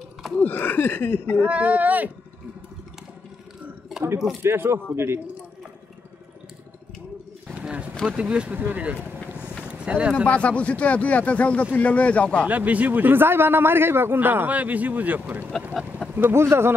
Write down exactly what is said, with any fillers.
Fudi ko fresh ho fudi. প্রতি বৃহস্পতিবারে যাই ছেলে না বাসা বুঝি তো দুই হাতে ছাউলটা তুইলা লয়ে যাও কা এলা বেশি বুঝি তুমি যাইবা না মার খাইবা কোনটা ভাই বেশি বুঝি করে তো বুঝতাছ